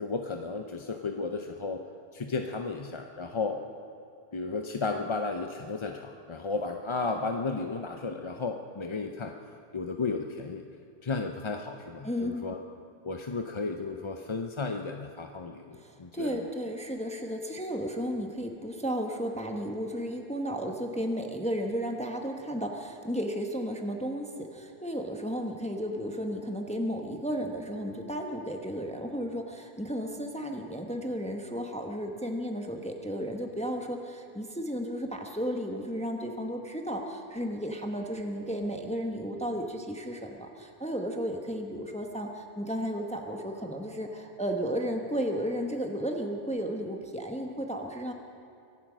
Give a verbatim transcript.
我可能只是回国的时候去见他们一下，然后比如说七大姑八大姨全都在场，然后我把啊把你们的礼物拿出来了，然后每个人一看，有的贵有的便宜，这样也不太好，是吧？就是嗯。说我是不是可以就是说分散一点的发放礼物？你觉得呢？对对，是的，是的。其实有的时候你可以不需要说把礼物就是一股脑的就给每一个人，就让大家都看到你给谁送的什么东西。因为有的时候你可以就比如说你可能给某一个人的时候，你就单独给这个人，或者说你可能私下里面跟这个人说好，就是见面的时候给这个人，就不要说一次性的就是把所有礼物就是让对方都知道，就是你给他们，就是你给每一个人礼物到底具体是什么。然后有的时候也可以，比如说像你刚才有讲过说，可能就是呃，有的人贵，有的人这个有的礼物贵，有的礼物便宜，会导致让